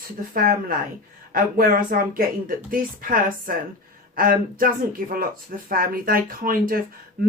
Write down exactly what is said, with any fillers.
to the family, uh, whereas I'm getting that this person um, doesn't give a lot to the family. They kind of